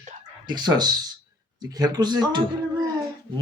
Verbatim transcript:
দেখছস খেয়াল করছিস একটু?